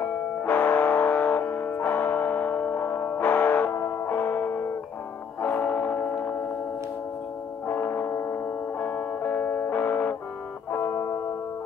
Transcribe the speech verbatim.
(no speech)